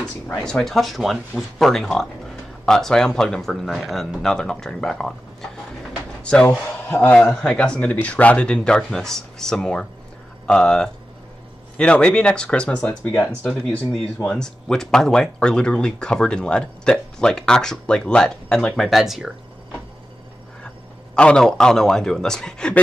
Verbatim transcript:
right? So I touched one, it was burning hot. Uh, so I unplugged them for tonight, and now they're not turning back on. So, uh, I guess I'm going to be shrouded in darkness some more. Uh, you know, maybe next Christmas lights we get, instead of using these ones, which, by the way, are literally covered in lead, that, like, actual, like, lead, and, like, my bed's here. I don't know, I don't know why I'm doing this. Maybe